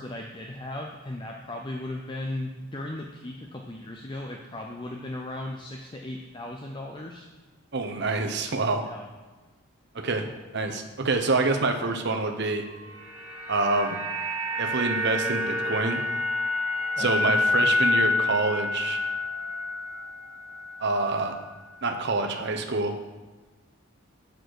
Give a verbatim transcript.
that I did have, and that probably would have been during the peak a couple years ago. It probably would have been around six to eight thousand dollars. Oh, nice! Wow. Yeah. Okay, nice. Okay, so I guess my first one would be um, definitely invest in Bitcoin. So my freshman year of college, uh, not college, high school.